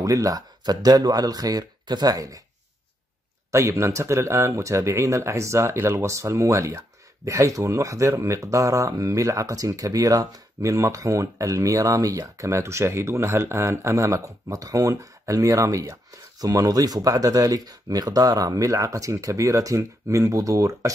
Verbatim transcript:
لله، فالدال على الخير كفاعله. طيب ننتقل الآن متابعين الأعزاء إلى الوصفة الموالية، بحيث نحضر مقدار ملعقة كبيرة من مطحون الميرامية كما تشاهدونها الآن أمامكم، مطحون الميرامية، ثم نضيف بعد ذلك مقدار ملعقة كبيرة من بذور